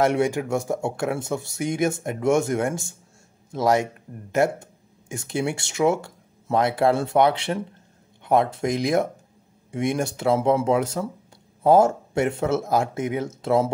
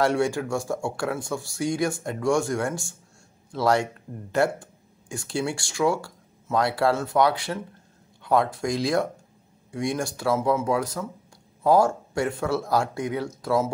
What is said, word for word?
evaluated was the occurrence of serious adverse events like death, ischemic stroke, myocardial infarction, heart failure, venous thromboembolism, or peripheral arterial thromboembolism.